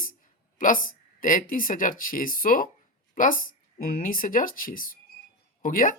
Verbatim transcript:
Plus तैंतीस हजार छः सौ प्लस उन्नीस हजार छः सौ हो गया।